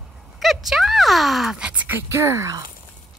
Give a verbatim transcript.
Good job. That's a good girl.